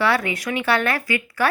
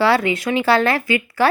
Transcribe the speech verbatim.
तो यार रेशो निकालना है विड्थ का